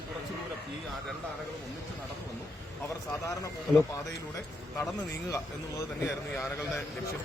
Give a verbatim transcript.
കുറച്ചു ദൂരം ഈ രണ്ട് ആനകളും ഒന്നിച്ച് നടന്നു വന്നു. അവർ സാധാരണ പോകുന്ന പാതയിലൂടെ നടന്നു നീങ്ങുക എന്നുള്ളത് തന്നെയായിരുന്നു ഈ ആനകളുടെ ലക്ഷ്യം.